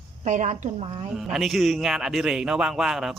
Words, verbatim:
ไปร้านต้นไม้อันนี้คืองานอดิเรกนะว่างๆนะ